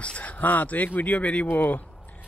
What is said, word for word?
हाँ, तो एक वीडियो मेरी वो